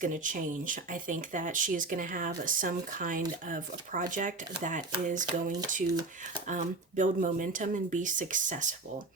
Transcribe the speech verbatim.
going to change. I think that she is going to have some kind of a project that is going to um, build momentum and be successful.